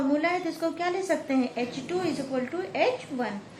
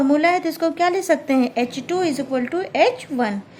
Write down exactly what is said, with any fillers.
Formula है तो इसको क्या ले सकते हैं, H two is equal to H one.